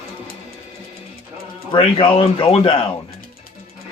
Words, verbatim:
Brain Golem going down.